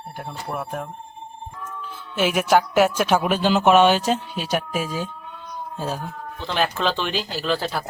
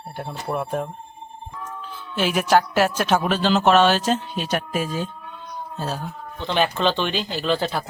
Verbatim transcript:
এটা এখন পোড়াতে হবে। এই যে চারটে আছে ঠাকুরের জন্য করা হয়েছে, এই চারটে যে দেখো প্রথমে এক খোলা তৈরি, এগুলো হচ্ছে ঠাকুর